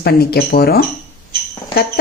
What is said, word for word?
பண்ணிக்க போகிறோம். கத்த